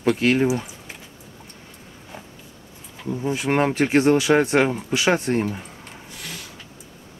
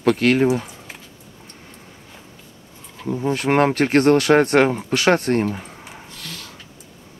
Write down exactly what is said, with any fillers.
по Києву. В общем, нам тільки залишається пишатися їм.